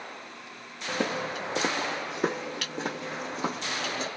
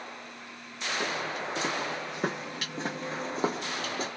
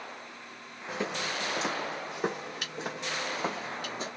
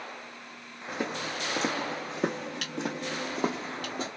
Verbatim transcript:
(no speech)